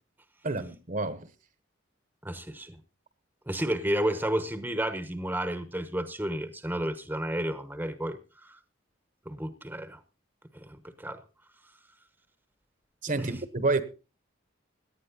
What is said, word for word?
Bella, wow. Eh sì, sì. Eh sì, perché ha questa possibilità di simulare tutte le situazioni che se no dovresti usare un aereo, ma magari poi lo butti l'aereo, che è un peccato. Senti, invece poi